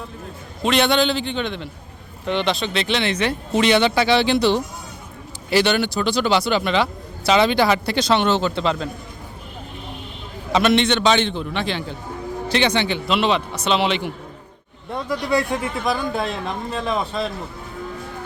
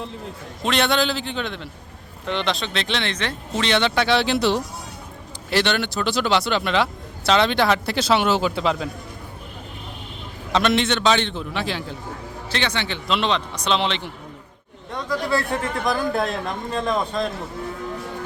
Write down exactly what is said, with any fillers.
কুড়ি হাজার হলে বিক্রি করে দেবেন। তো দর্শক দেখলেন এই যে কুড়ি হাজার টাকায় কিন্তু এই ধরনের ছোট ছোট বাছুর আপনারা চাড়াবিটা হাট থেকে সংগ্রহ করতে পারবেন। আপনার নিজের বাড়ির গরু নাকি আঙ্কেল? ঠিক আছে আঙ্কেল, ধন্যবাদ। আসসালামু আলাইকুম। দিতে পারেন, আমি মেলা অসহায়ের মতো।